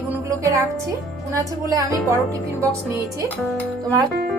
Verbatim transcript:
এগুলোকে রাখছি। ফোন আছে বলে আমি বড় টিফিন বক্স নিয়েছি। তোমার